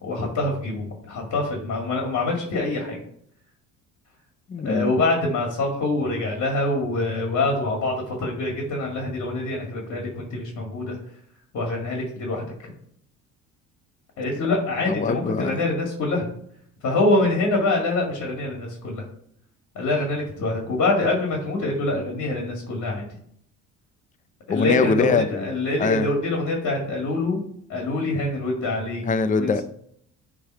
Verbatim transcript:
وحطها في جيبه، حطها في ما, ما ما عملش فيها اي حاجه. آه، مم. وبعد ما اتصالحوا ورجع لها و- وقعدوا مع بعض فتره كبيره جدا، قال لها دي الاغنيه دي انا كتبتها لك وانت مش موجوده، واغنيها لك انت لوحدك. قالت له لا عادي، انت الله ممكن اكبر تغنيها عليك. للناس كلها. فهو من هنا بقى لا لا مش هغنيها للناس كلها، قال لها اغنيها لك انت لوحدك. وبعد قبل ما تموت قالت له لا اغنيها للناس كلها عادي. اللي هي اغنيه كانت اغنيه. اغنيه اللي هي- دي ايوه. الاغنيه بتاعت قالوا له قالوا لي هان الود عليك هاني الود. وانسى.